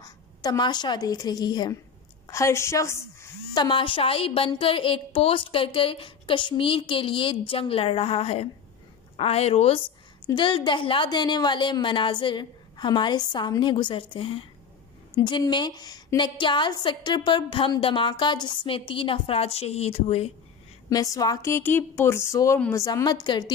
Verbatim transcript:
तमाशा देख रही है। हर शख्स तमाशाई बनकर एक पोस्ट कर कर कश्मीर के लिए जंग लड़ रहा है। आए रोज़ दिल दहला देने वाले मनाजिर हमारे सामने गुजरते हैं, जिनमें नक्याल सेक्टर पर भम धमाका जिसमें तीन अफराद शहीद हुए। मैं इस वाक़े की पुरज़ोर मज़म्मत करती